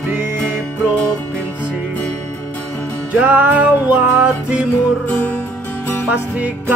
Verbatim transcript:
di provinsi Jawa Timur. Pastikan